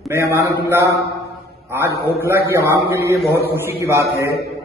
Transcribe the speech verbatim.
मैं अमानतुल्लाह, आज ओखला की आवाम के लिए बहुत खुशी की बात है